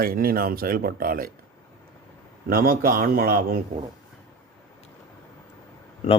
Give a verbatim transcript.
எண்ணி நாம் செயல்பட்டாலே நமக்கு ஆன்ம லாபம் கூடும்.